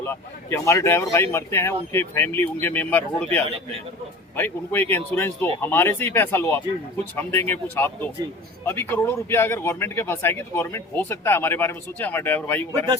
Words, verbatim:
बोला कि हमारे ड्राइवर भाई मरते हैं, उनके फैमिली उनके मेंबर रोड पे आ जाते हैं, भाई उनको एक इंश्योरेंस दो, हमारे से ही पैसा लो आप, कुछ हम देंगे कुछ आप दो। अभी करोड़ों रुपया अगर गवर्नमेंट के पास आएगी तो गवर्नमेंट हो सकता है हमारे बारे में सोचे, हमारे ड्राइवर भाई को